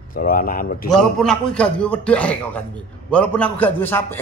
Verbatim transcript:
Cara anakan wedhus. Walaupun aku gak duwe wedhus, eh kok gak duwe. Walaupun aku gak duwe sapi.